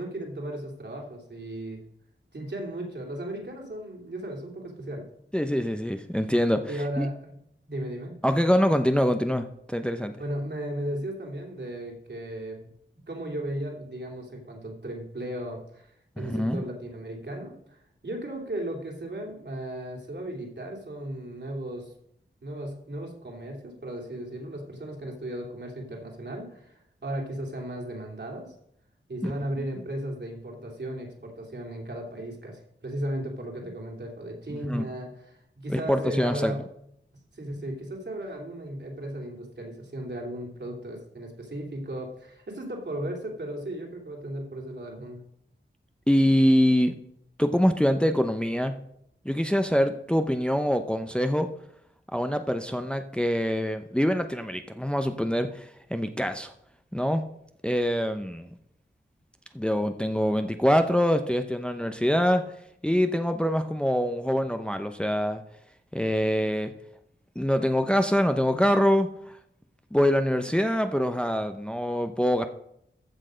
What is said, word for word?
no quieren tomar esos trabajos y chinchan mucho. Los americanos son, ya sabes, un poco especiales. Sí, sí, sí, sí, entiendo. Y Y, ahora, dime, dime. aunque no, continúa, continúa, está interesante. Bueno, me, me decías también de que cómo yo veía, digamos, en cuanto a otro empleo en el Ujú. sector latinoamericano. Yo creo que lo que se va, eh, se va a habilitar son nuevos, nuevos, nuevos comercios, por así decirlo. Las personas que han estudiado comercio internacional ahora quizás sean más demandadas y se van a abrir empresas de importación y exportación en cada país casi, precisamente por lo que te comenté, lo de Ujú. China. Quizás eh, Exportación, exacto. habrá. Sí, sí, sí. Quizás habrá alguna in- empresa de industrialización de algún producto es- en específico. Esto está por verse, pero sí, yo creo que va a tender por ese lado del mundo. Y tú como estudiante de economía, yo quisiera saber tu opinión o consejo a una persona que vive en Latinoamérica, vamos a suponer en mi caso, ¿no? Em, yo tengo veinticuatro, estoy estudiando en la universidad y tengo problemas como un joven normal, o sea, eh, no tengo casa, no tengo carro, voy a la universidad, pero ajá, no puedo